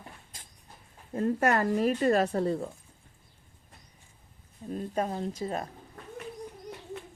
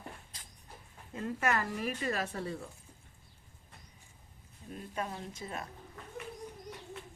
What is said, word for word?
ఎంత నీట్గా అసలు ఇగో ఎంత మంచిగా